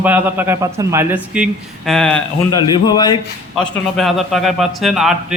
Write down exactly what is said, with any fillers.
নব্বই হাজার টাকায় পাচ্ছেন mileage king Honda Livo bike, অষ্টানব্বই হাজার টাকায় পাচ্ছেন আট